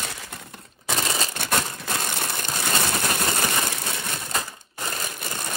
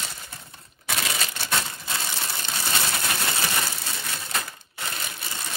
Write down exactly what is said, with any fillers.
(no speech)